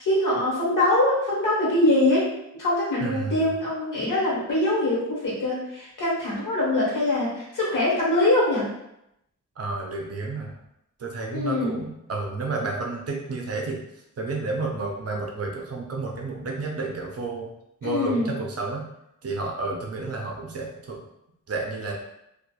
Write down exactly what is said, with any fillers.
Khiến họ phấn đấu á, phấn đấu về cái gì ấy, không xác định được mục tiêu, Ừm. ông nghĩ đó là một cái dấu hiệu của việc, ờ, căng thẳng, mất động lực hay là sức khỏe tâm lý hông nhỉ? Ờ, lười biếng hả? Tôi thấy nó Ừm. cũng ừ, nếu mà bạn phân tích như thế thì tôi biết nếu một một mà một người kiểu không có một cái mục đích nhất định, kiểu vô vô hướng Ừm. trong cuộc sống ấy, thì họ ừ, tôi nghĩ là họ cũng sẽ thuộc dạng như là